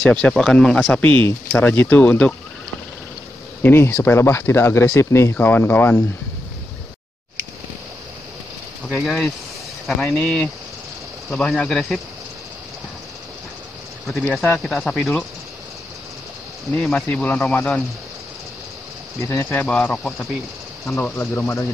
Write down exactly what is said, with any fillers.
Siap-siap akan mengasapi cara jitu untuk ini supaya lebah tidak agresif nih kawan-kawan. Oke guys, karena ini lebahnya agresif, seperti biasa kita asapi dulu. Ini masih bulan Ramadan. Biasanya saya bawa rokok, tapi kan lagi Ramadan